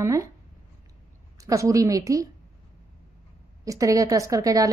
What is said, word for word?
हमें कसूरी मेथी इस तरीके क्रश करके डालें।